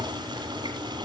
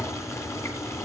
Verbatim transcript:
(no speech)